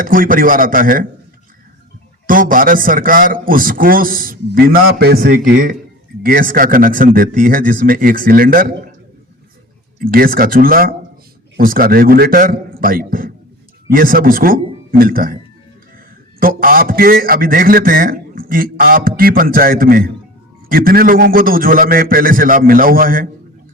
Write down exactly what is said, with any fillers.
कोई परिवार आता है तो भारत सरकार उसको बिना पैसे के गैस का कनेक्शन देती है, जिसमें एक सिलेंडर, गैस का चूल्हा, उसका रेगुलेटर, पाइप, ये सब उसको मिलता है। तो आपके अभी देख लेते हैं कि आपकी पंचायत में कितने लोगों को तो उज्ज्वला में पहले से लाभ मिला हुआ है।